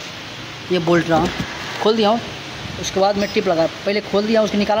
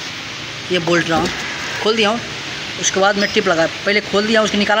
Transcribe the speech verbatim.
ये बोल्ट रहा, खोल दिया हूँ। उसके बाद मैं टिप लगा, पहले खोल दिया, उसको निकाला